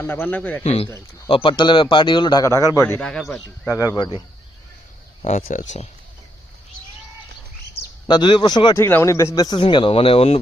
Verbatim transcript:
রান্না বান্না করে খাইতে হয়। ও তাহলে পার্টি হলো ঢাকা ঢাকার পার্টি ঢাকার পার্টি ঢাকার পার্টি আচ্ছা আচ্ছা। না যদিও প্রশ্ন করা ঠিক না, উনি বেচতেছেন কেন মানে অন্য